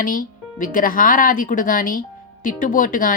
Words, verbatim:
గాని విగ్రహారాధికుడు గాని తిట్టుబోటు గాని